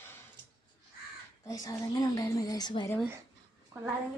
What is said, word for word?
guys അതങ്ങനെ ഉണ്ടായിരുന്നു guys വരവ് കൊള്ളാമെങ്കിൽ